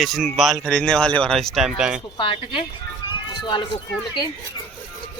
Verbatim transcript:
इस बाल खरीदने वाले और इस टाइम का है, काट के उस वाल को खोल के